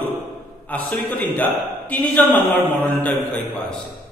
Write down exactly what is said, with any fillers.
আচৰিত তিনিটা তিনিজন মানুহৰ মৰণোত্তৰ বিষয়ে কোৱা আছে।